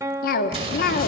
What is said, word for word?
No, no.